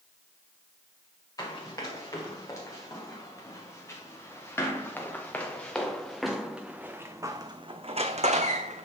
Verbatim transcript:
(no speech)